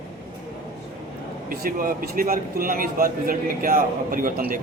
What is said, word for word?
पिछली पिछली बार की तुलना में इस बार रिजल्ट में क्या परिवर्तन देखा?